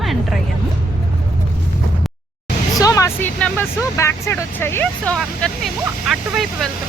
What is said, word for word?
Enter అయ్యాము. So మా seat numbers back side వచ్చాయి. సో అందుకని మేము అటువైపు వెళ్తున్నాం.